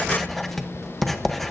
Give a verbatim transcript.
(no speech)